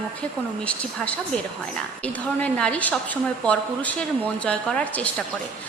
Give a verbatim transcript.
মুখে কোনো মিষ্টি ভাষা বের হয় না। এই ধরনের নারী সবসময় পরপুরুষের মন জয় করার চেষ্টা করে।